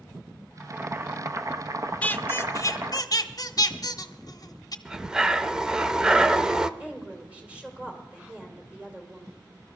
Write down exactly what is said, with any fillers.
Angrily, she shook off the hand of the other woman.